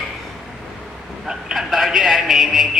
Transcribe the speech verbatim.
Thành tao với ai miệng này